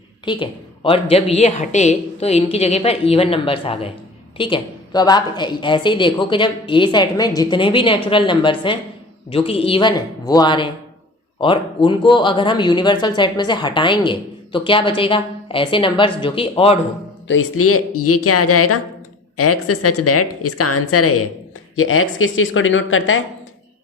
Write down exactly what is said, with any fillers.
ठीक है। और जब ये हटे तो इनकी जगह पर इवन नंबर्स आ गए, ठीक है। तो अब आप ऐसे ही देखो कि जब ए सेट में जितने भी नेचुरल नंबर्स हैं जो कि इवन है वो आ रहे हैं, और उनको अगर हम यूनिवर्सल सेट में से हटाएंगे तो क्या बचेगा, ऐसे नंबर्स जो कि ऑड हो। तो इसलिए ये क्या आ जाएगा, एक्स सच दैट, इसका आंसर है ये ये एक्स किस चीज़ को डिनोट करता है,